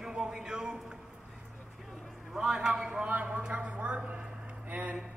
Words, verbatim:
do what we do, grind how we grind, work how we work, and